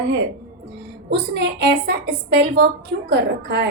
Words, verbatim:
है, उसने ऐसा स्पेल वर्क क्यों कर रखा है।